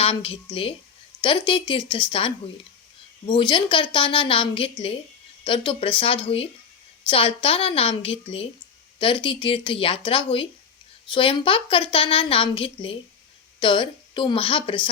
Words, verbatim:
नाम घेतले तर ते तीर्थस्थान होईल. भोजन करताना नाम घेतले तर तो प्रसाद होईल. चालताना नाम घेतले तर ती तीर्थयात्रा होईल. स्वयंपाक करताना नाम घेतले तर तो महाप्रसाद